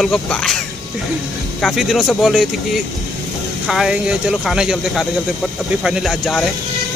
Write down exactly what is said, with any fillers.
गोलगप्पा काफ़ी दिनों से बोल रही थी कि खाएंगे, चलो खाने चलते खाने चलते बट अभी फाइनली आज जा रहे हैं।